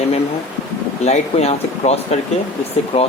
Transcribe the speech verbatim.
M M है। Light को यहाँ से क्रॉस करके इससे क्रॉस